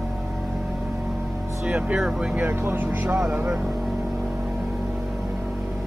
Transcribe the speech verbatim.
See up here if we can get a closer shot of it.